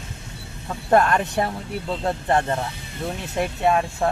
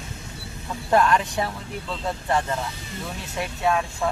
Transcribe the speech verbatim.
फक्त आरशामध्ये बघत जा जरा, दोन्ही साईडच्या आरसा